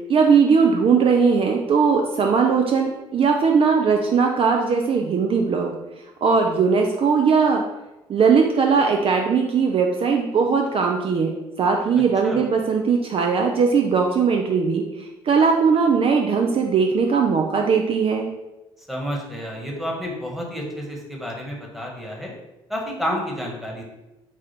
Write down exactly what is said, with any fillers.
या वीडियो ढूंढ रहे हैं तो समालोचन या फिर ना रचनाकार जैसे हिंदी ब्लॉग और यूनेस्को या ललित कला एकेडमी की वेबसाइट बहुत काम की है। साथ ही रंग अच्छा। दे बसंती छाया जैसी डॉक्यूमेंट्री भी कला को ना नए ढंग से देखने का मौका देती है। समझ गया। ये तो आपने बहुत ही अच्छे से इसके बारे में बता दिया है। काफ़ी काम की जानकारी थी।